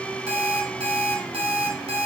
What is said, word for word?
(no speech)